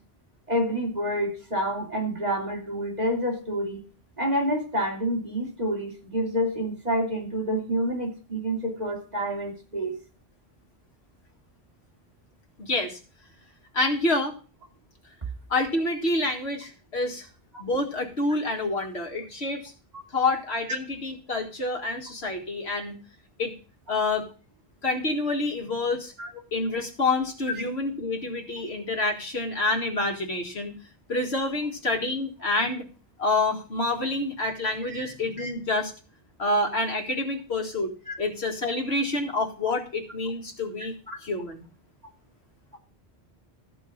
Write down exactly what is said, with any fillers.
Every word, sound, and grammar rule tells a story, and understanding these stories gives us insight into the human experience across time and space. Yes, and here ultimately, language is both a tool and a wonder. It shapes thought, identity, culture, and society, and it uh, continually evolves in response to human creativity, interaction, and imagination. Preserving, studying, and uh, marveling at languages isn't just uh, an academic pursuit, it's a celebration of what it means to be human.